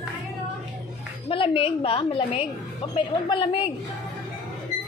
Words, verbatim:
Malamig ba? Malamig? Huwag malamig.